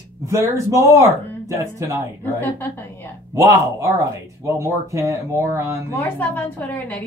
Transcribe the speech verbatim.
There's more. Mm-hmm. That's tonight, right? Yeah. Wow. All right. Well, more can more on more the... stuff on Twitter and